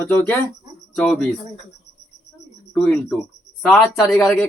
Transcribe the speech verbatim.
चौके चौबीस two into सात चार ग्यारह के